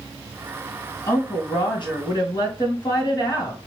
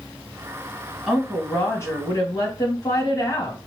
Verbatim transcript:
Uncle Roger would have let them fight it out.